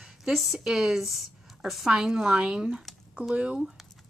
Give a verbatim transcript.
This is our fine line glue,